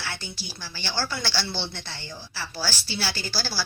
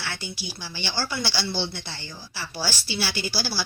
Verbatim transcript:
ating cake mamaya or pag nag-unmold na tayo. Tapos, steam natin ito ng mga